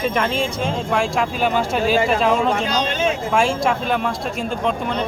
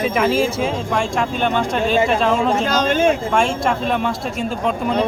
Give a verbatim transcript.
জানিয়েছে বাই চাফিলা মাছটার রেটটা জানানোর জন্য। বাই চাফিলা মাছটা কিন্তু বর্তমানে